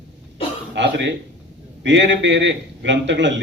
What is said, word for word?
ಆದರೆ ಬೇರೆ ಬೇರೆ ಗ್ರಂಥಗಳಲ್ಲಿ